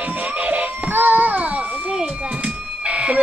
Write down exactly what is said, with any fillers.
哦，这个。